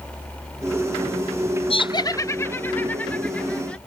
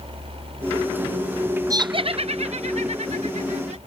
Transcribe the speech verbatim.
(no speech)